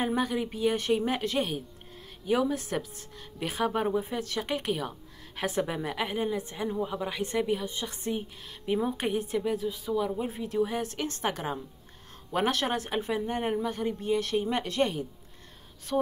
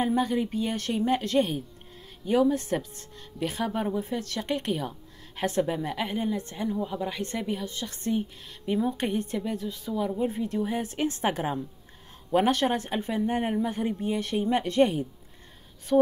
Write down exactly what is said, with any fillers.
المغربية شيماء جاهد يوم السبت بخبر وفاة شقيقها، حسب ما أعلنت عنه عبر حسابها الشخصي بموقع تبادل الصور والفيديوهات إنستغرام. ونشرت الفنانة المغربية شيماء جاهد